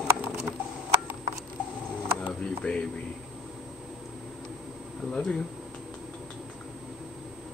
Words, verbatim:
Love you, baby. I love you.